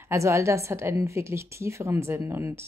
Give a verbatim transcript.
Also all das hat einen wirklich tieferen Sinn und